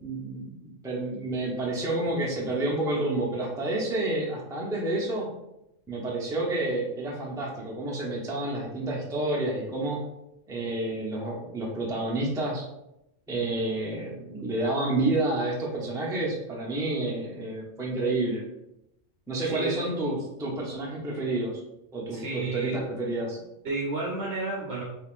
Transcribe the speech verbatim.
mm, per- me pareció como que se perdió un poco el rumbo, pero hasta ese, hasta antes de eso, me pareció que era fantástico, cómo se me echaban las distintas historias y cómo eh, los, los protagonistas eh, le daban vida a estos personajes. Para mí eh, eh, fue increíble. No sé Sí, cuáles son tus, tus personajes preferidos o tus, tus historietas sí, preferidas. de igual manera, bueno.